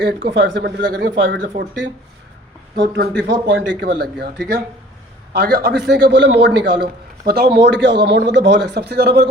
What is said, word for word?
Eight को five से multiply करेंगे, फाइव एट से फोर्टी, तो ट्वेंटी फोर पॉइंट एक के बाद लग गया। ठीक है, आगे अब इसने क्या बोला, मोड निकालो। बताओ मोड क्या होगा, मोड मतलब बहुलक। सबसे ज़्यादा